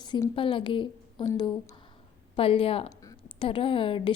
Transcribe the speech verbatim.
ಸಿಂಪಲ್ಲಾಗಿ ಒಂದು ಪಲ್ಯ ಥರ ಡಿಶ್